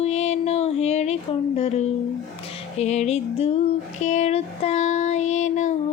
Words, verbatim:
ಏನೋ ಹೇಳಿಕೊಂಡರು, ಹೇಳಿದ್ದು ಕೇಳುತ್ತಾ ಏನೋ